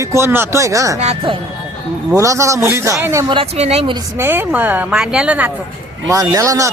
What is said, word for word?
कोण नातोय का? नातोय. मुलाचा का मुलीचा? नाही नाही, मुलाची नाही, मुलीची नाही, मान्याला नातो. मानल्याला नातो.